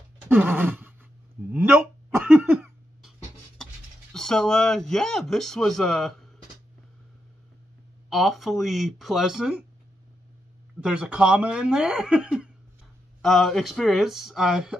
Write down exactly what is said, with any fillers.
Nope. So, uh, yeah, this was, uh, awfully pleasant. There's a comma in there. uh, experience. I,